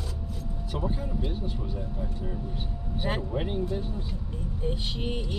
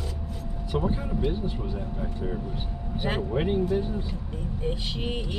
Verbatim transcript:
So what kind of business was that back there? Was, was that, that a wedding business? She